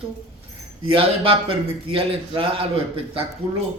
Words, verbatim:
y además permitía la entrada a los espectáculos